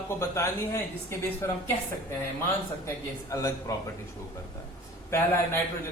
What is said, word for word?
आपको बतानी है जिसके बेस पर हम कह सकते हैं, मान सकते हैं कि अलग प्रॉपर्टी शो करता है। पहला है नाइट्रोजन